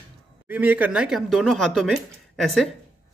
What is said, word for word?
अभी हमें ये करना है कि हम दोनों हाथों में ऐसे